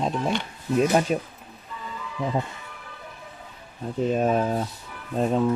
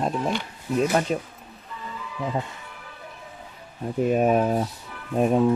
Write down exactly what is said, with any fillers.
hai triệu mấy, dưới ba triệu. Đấy, thì uh, đây,